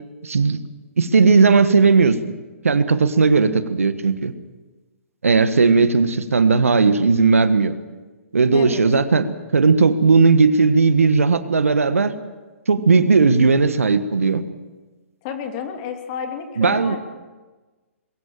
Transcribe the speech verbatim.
istediğin zaman sevemiyorsun. Kendi kafasına göre takılıyor çünkü. Eğer sevmeye çalışırsan da hayır, izin vermiyor. Böyle dolaşıyor. Evet. Zaten karın tokluğunun getirdiği bir rahatla beraber çok büyük bir özgüvene sahip oluyor. Tabii canım, ev sahibini köle Ben